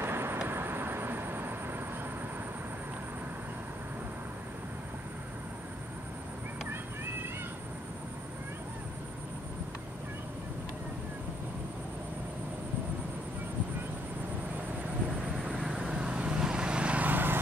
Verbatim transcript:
(no speech)